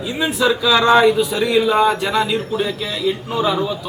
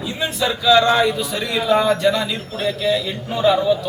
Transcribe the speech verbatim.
ಹಿಂದಿನ ಸರ್ಕಾರ ಇದು ಸರಿ ಇಲ್ಲ, ಜನ ನೀರು ಕುಡಿಯೋಕೆ ಎಂಟುನೂರ ಅರವತ್ತು